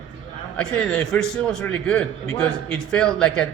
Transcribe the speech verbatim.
Actually, the first season was really good because it felt like an